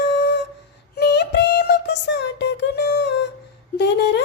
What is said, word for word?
నీ ప్రేమకు సాటగునా ధనరా